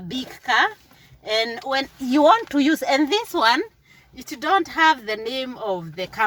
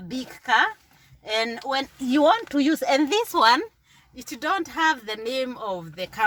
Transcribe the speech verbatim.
big car, and when you want to use, and this one, it don't have the name of the car.